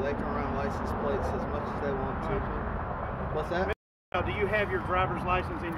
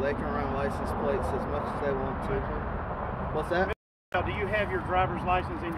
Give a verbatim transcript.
They can run license plates as much as they want to. What's that? Do you have your driver's license in your